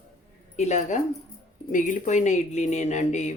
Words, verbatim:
ఇలాగా మిగిలిపోయిన ఇడ్లీనేనండి